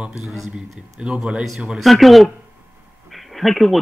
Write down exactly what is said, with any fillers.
plus de visibilité. Et donc voilà, ici on voit les cinq euros. cinq euros.